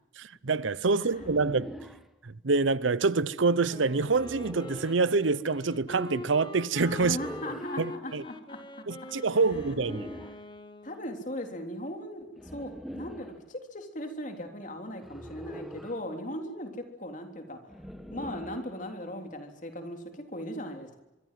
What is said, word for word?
なんかそうするとなんか、ね、なんかちょっと聞こうとしてた日本人にとって住みやすいですかもちょっと観点変わってきちゃうかもしれない。はいそっちが本部みたいに。多分そうですね。日本、そう、なんていうか、キチキチしてる人には逆に合わないかもしれないけど、日本人でも結構、なんていうか、まあ、なんとかなるだろうみたいな性格の人結構いるじゃないですか。